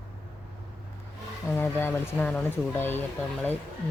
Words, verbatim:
അങ്ങനെ വെളിച്ചെണ്ണ നല്ലോണം ചൂടായി. അപ്പോൾ നമ്മൾ